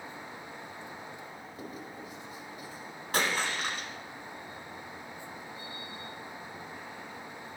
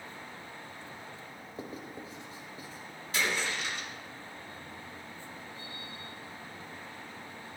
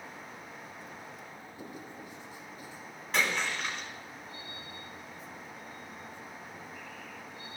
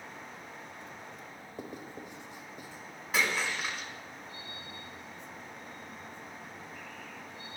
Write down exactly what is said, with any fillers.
(no speech)